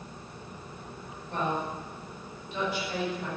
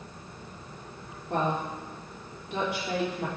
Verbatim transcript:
Well, Dutch Lake